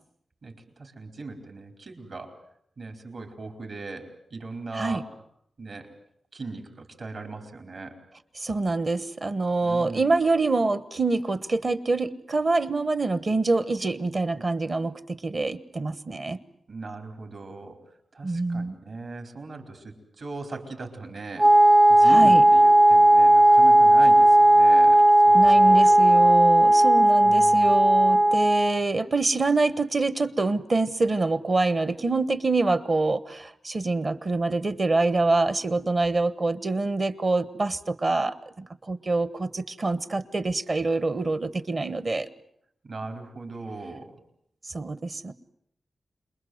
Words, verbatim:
ね、け確かにジムってね、器具がね、すごい豊富で、いろんなはい。ね、筋肉が鍛えられますよね。そうなんです。あの、うん。今よりも筋肉をつけたいってよりかは、今までの現状維持みたいな感じが目的で行ってますね。なるほど。う確かにん。ね、そうなると出張先だとね、ジムってはい。言ってもね、なかなかないですよね。そうないんですよ。そうなんですよ。で、やっぱり知らない土地でちょっと運転するのも怖いので、基本的にはこう、主人が車で出てる間は仕事の間はこう自分でこうバスとか、なんか公共交通機関を使ってでしかいろいろうろうろできないので。なるほど。そうです。